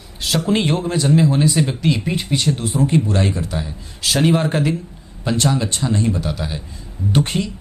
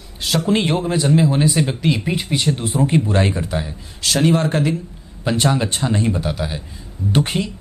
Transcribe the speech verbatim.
शकुनी योग में जन्मे होने से व्यक्ति पीठ पीछे दूसरों की बुराई करता है। शनिवार का दिन पंचांग अच्छा नहीं बताता है। दुखी